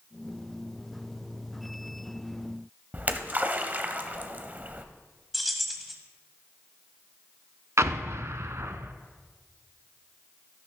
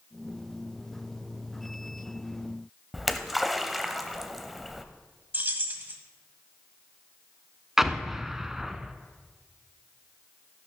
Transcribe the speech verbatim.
(no speech)